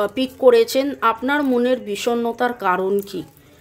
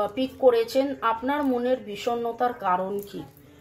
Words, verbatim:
Pick করেছেন, আপনার মনের বিষণ্ণতার কারণ কি?